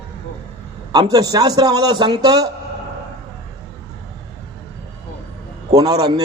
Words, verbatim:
आमचं शास्त्र आम्हाला सांगतं कोणावर अन्याय